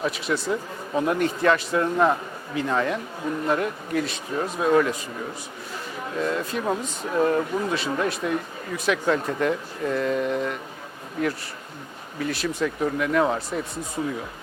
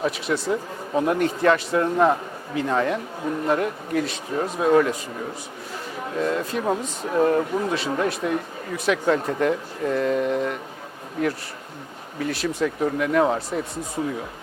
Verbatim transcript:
Açıkçası onların ihtiyaçlarına binaen bunları geliştiriyoruz ve öyle sunuyoruz. E, firmamız e, bunun dışında işte yüksek kalitede e, bir bilişim sektöründe ne varsa hepsini sunuyor.